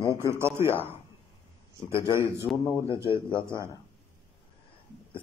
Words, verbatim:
ممكن قطيعة. انت جاي تزورنا ولا جاي تقاطعنا؟